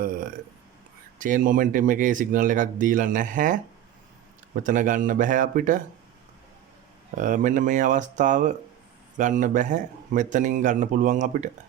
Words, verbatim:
Chain momentum එකේ signal එකක් දීලා නැහැ. මෙතන ගන්න බෑ අපිට. මෙන්න මේ අවස්ථාව ගන්න බෑ. මෙතනින් ගන්න පුළුවන් අපිට.